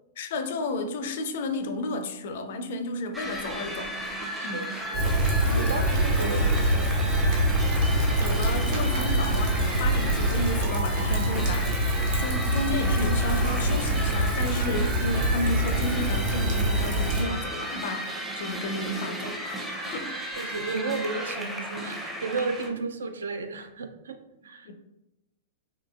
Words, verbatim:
是的，就就失去了那种乐趣了，完全就是为了走而走。嗯。有的有的就从早上八点之间就说把这篇周赶，中中间也可以稍稍休息一下，但是因为他们就说今天的课程目标就是这样走完吧，就是跟着上走。有没有别的事儿？有没有订住宿之类的？